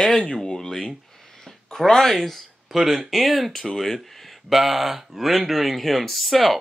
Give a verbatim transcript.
annually, Christ put an end to it by rendering himself